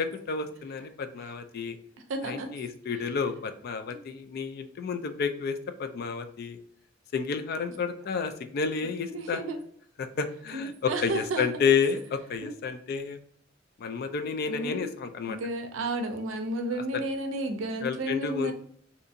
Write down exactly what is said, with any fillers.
గుంట వస్తున్నానే పద్మావతి, నైంటీ స్పీడులో పద్మావతి, నీ ఇంటి ముందు బ్రేక్ వేస్తా పద్మావతి, సింగిల్ హారన్ కొడతా సిగ్నలే ఇస్తా. ఒక యెస్ అంటే, ఒక యెస్ అంటే, మన్మధుడిని నేనని అని సాంగ్ అన్నమాట. గ అవును. 'మన్మధుడిని అసలు నేనని గర్ల్ గర్ల్ ఫ్రెండ్ ఫ్రెండ్ ఉన్' ఉన్